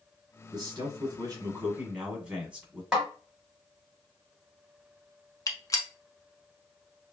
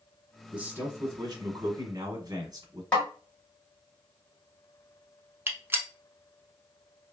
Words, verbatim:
The stealth with which Mukoki now advanced was